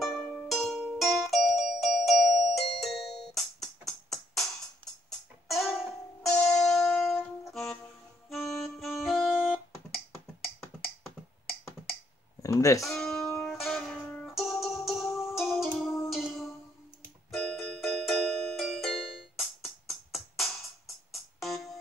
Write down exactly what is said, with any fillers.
And this.